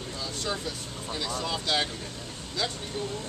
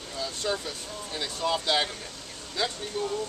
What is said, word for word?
uh, surface in a soft aggregate. Next we move